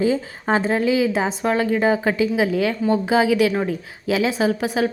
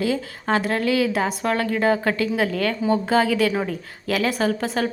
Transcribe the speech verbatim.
ಅದರಲ್ಲಿ ದಾಸವಾಳ ಗಿಡ ಕಟಿಂಗಲ್ಲಿ ಮೊಗ್ಗಾಗಿದೆ ನೋಡಿ, ಎಲೆ ಸ್ವಲ್ಪ ಸ್ವಲ್ಪ